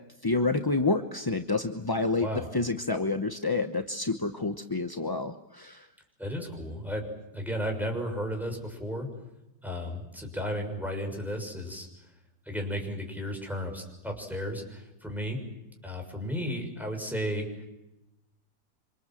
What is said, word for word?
theoretically works and it doesn't violate wow. the physics that we understand. That's super cool to me as well. That is cool. I, again, I've never heard of this before. Um, so diving right into this is, again, making the gears turn up, upstairs for me. Uh, for me, I would say